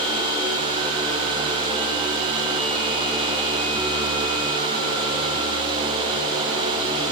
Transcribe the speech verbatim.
(no speech)